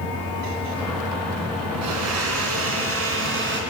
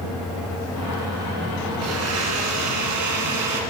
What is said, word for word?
(no speech)